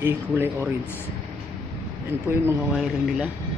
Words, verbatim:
kulay orange. Yan po yung mga wiring nila.